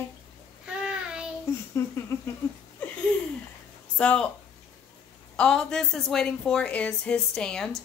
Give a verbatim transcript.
Hi. So all this is waiting for is his stand.